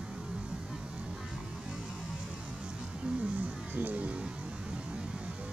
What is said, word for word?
Hmm.